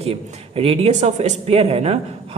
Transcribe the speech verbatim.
radius of sphere है ना,